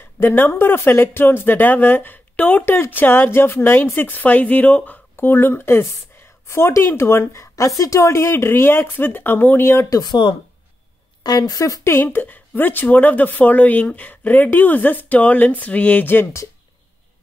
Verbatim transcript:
the number of electrons that have a total charge of nine thousand six hundred fifty coulomb is. fourteenth one, acetaldehyde reacts with ammonia to form. And fifteenth, which one of the following reduces Tollens reagent?